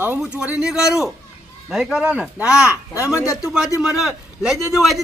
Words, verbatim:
હવે હું ચોરી નહીં કરું. નહીં કરો ને? ના, તમે દત્તુભાઈ મને લઈ જજો.